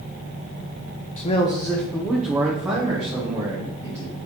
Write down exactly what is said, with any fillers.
Smells as if the woods were on fire somewhere.